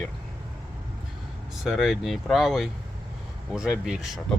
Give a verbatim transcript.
Середній правий вже більше.